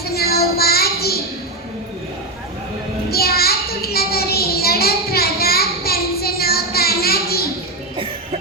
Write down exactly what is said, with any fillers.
बाजी जे हात तुटला तरी लढत राहतात त्यांचे नाव तानाजी.